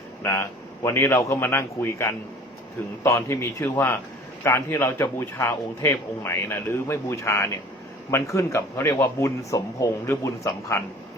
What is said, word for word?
นะวันนี้เราก็มานั่งคุยกันถึงตอนที่มีชื่อว่าการที่เราจะบูชาองค์เทพองค์ไหนนะหรือไม่บูชาเนี่ยมันขึ้นกับเขาเรียกว่าบุญสมพงษ์หรือบุญสัมพันธ์